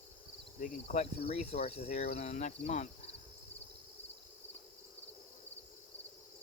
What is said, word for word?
they can collect some resources here within the next month.